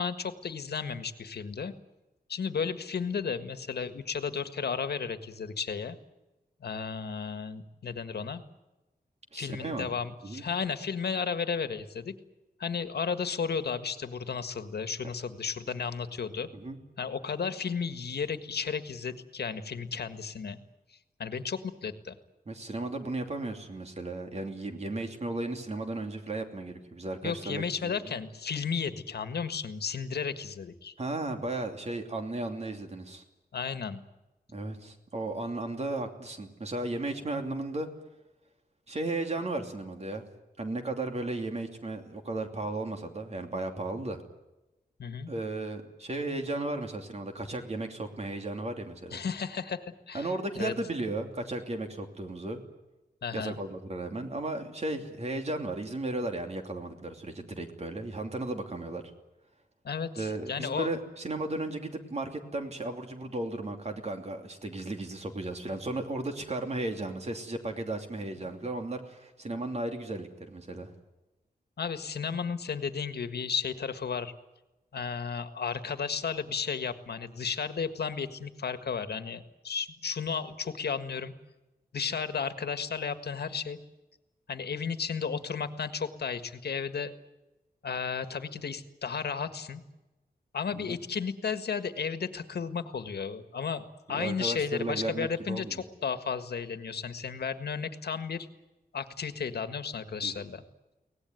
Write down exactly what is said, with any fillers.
çok da izlenmemiş bir filmdi. Şimdi böyle bir filmde de mesela üç ya da dört kere ara vererek izledik şeye. Ee, ne denir ona? Filmin Sinema. devam. Hı hı. Ha, aynen filme ara vere vere izledik. Hani arada soruyordu abi işte burada nasıldı, şu nasıldı, şurada ne anlatıyordu. Hı hı. Hani o kadar filmi yiyerek, içerek izledik ki yani filmi kendisini. Hani beni çok mutlu etti. Ve sinemada bunu yapamıyorsun mesela. Yani ye- yeme içme olayını sinemadan önce falan yapman gerekiyor. Biz Yok arkadaşlarla yeme içme gittiğimizde. derken filmi yedik anlıyor musun? Sindirerek izledik. Ha baya şey anlaya anlaya izlediniz. Aynen. Evet. O anlamda haklısın. Mesela yeme içme anlamında şey heyecanı var sinemada ya. Hani ne kadar böyle yeme içme o kadar pahalı olmasa da yani bayağı pahalı da Hı hı. Ee, şey heyecanı var mesela sinemada kaçak yemek sokma heyecanı var ya mesela. Hani oradakiler de Evet. biliyor kaçak yemek soktuğumuzu yasak Aha. olmasına rağmen ama şey heyecan var izin veriyorlar yani yakalamadıkları sürece direkt böyle yantana da bakamıyorlar. Evet. Ee, Yani biz böyle o sinemadan önce gidip marketten bir şey abur cubur doldurmak hadi kanka işte gizli gizli sokacağız falan sonra orada çıkarma heyecanı sessizce paketi açma heyecanı falan onlar sinemanın ayrı güzellikleri mesela. abi sinemanın sen dediğin gibi bir şey tarafı var. Ee, arkadaşlarla bir şey yapma. Hani dışarıda yapılan bir etkinlik farkı var. Hani ş- şunu çok iyi anlıyorum. Dışarıda arkadaşlarla yaptığın her şey hani evin içinde oturmaktan çok daha iyi. Çünkü evde e, tabii ki de is- daha rahatsın. Hı Ama bir hı. etkinlikten ziyade evde takılmak oluyor. Ama Bir aynı şeyleri arkadaşlarla başka bir yerde eğlenmek gibi yapınca olmuyor. çok daha fazla eğleniyorsun. Hani senin verdiğin örnek tam bir aktiviteydi anlıyor musun Hı hı. arkadaşlarla?